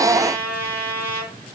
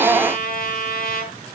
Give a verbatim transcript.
(no speech)